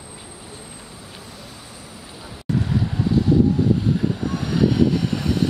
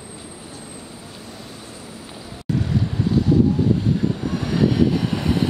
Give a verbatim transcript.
(no speech)